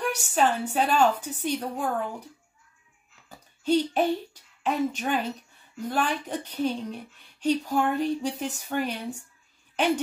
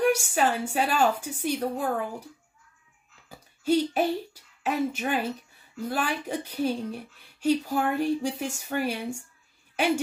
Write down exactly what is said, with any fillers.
First son set off to see the world. He ate and drank like a king. He partied with his friends